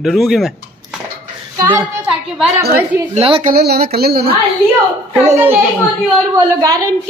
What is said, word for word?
डरूंगी मैं। लाना कलर लाना कलर लाना। हाँ लियो कलर एक होती और बोलो गारंटी।